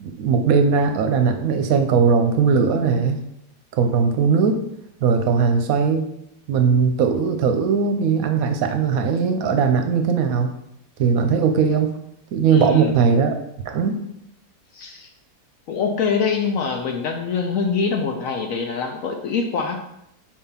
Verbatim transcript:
một đêm ra ở Đà Nẵng để xem cầu rồng phun lửa nè, cầu rồng phun nước, rồi cầu hàng xoay. Mình tự thử đi ăn hải sản ở hải ở Đà Nẵng như thế nào, thì bạn thấy ok không? Tự nhiên bỏ một ngày đó Nẵng. Cũng ok đấy, nhưng mà mình đang hơi nghĩ là một ngày đấy là làm vậy ít quá.